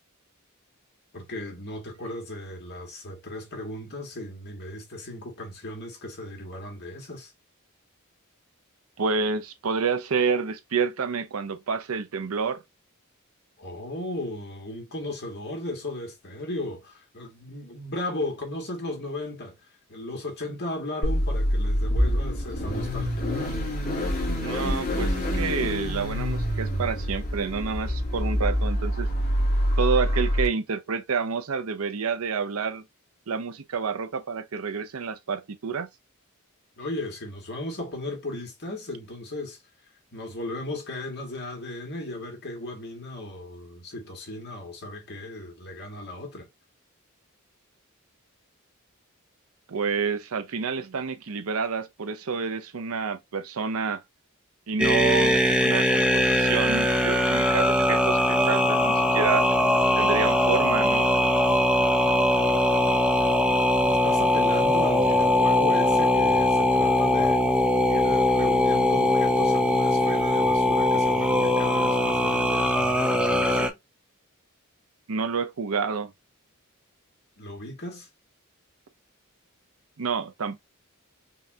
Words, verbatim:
Porque no te acuerdas de las eh, tres preguntas y ni me diste cinco canciones que se derivaran de esas. Pues podría ser Despiértame cuando pase el temblor. Oh, un conocedor de eso de estéreo. Eh, Bravo, conoces los noventa. Los ochenta hablaron para que les devuelvas esa nostalgia. No, pues es que la buena música es para siempre, no nada más es por un rato. Entonces, todo aquel que interprete a Mozart debería de hablar la música barroca para que regresen las partituras. Oye, si nos vamos a poner puristas, entonces nos volvemos cadenas de A D N y a ver qué guamina o citosina o sabe qué le gana a la otra. Pues al final están equilibradas, por eso eres una persona y no una composición de objetos que tal vez ni siquiera tendrían forma, ¿no? Estás apelando al videojuego ese que se trata de ir reuniendo objetos en una esfera de basura que se vuelve cada vez más grande. No lo he jugado. ¿Lo ubicas? No, tampoco.